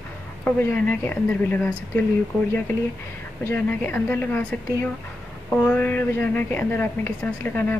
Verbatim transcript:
और वजाइना के अंदर भी लगा सकती हो। ल्यूकोरिया के लिए वजाइना के अंदर लगा सकती हो, और वजाइना के अंदर आपने किस तरह से लगाना है